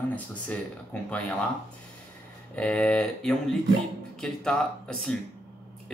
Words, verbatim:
né, se você acompanha lá. É, e é um líquido que ele tá, assim,